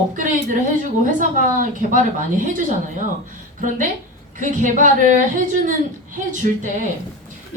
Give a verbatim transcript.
업그레이드를 해주고 회사가 개발을 많이 해주잖아요. 그런데 그 개발을 해주는 해줄 때